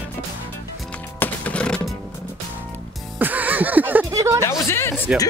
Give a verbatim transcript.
That was it. Yep. Dude.